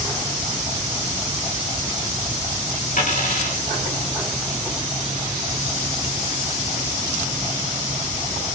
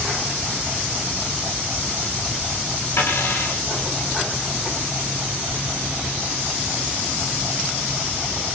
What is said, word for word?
(no speech)